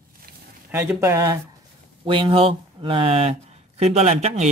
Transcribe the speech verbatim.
hay chúng ta quen hơn là khi chúng ta làm trắc nghiệm